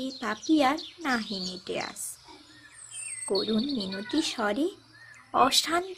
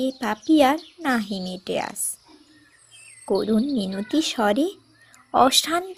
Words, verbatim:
পাপিয়ার নাহি মিটে আস। করুণ মিনতি স্বরে অশান্ত